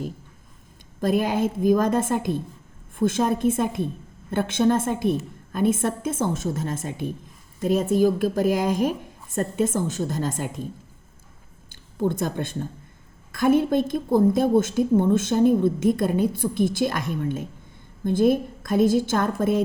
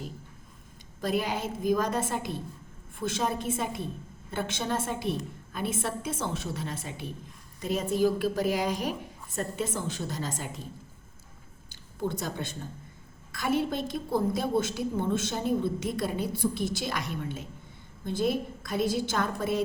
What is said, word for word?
पर्याय आहेत विवादासाठी, फुशारकीसाठी, रक्षणासाठी आणि सत्य संशोधनासाठी. तर याचे योग्य पर्याय आहे सत्य संशोधनासाठी. पुढचा प्रश्न, खालीलपैकी कोणत्या गोष्टीत मनुष्याने वृद्धी करणे चुकीचे आहे म्हणले. म्हणजे खाली जे चार पर्याय